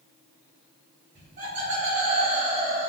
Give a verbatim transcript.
(no speech)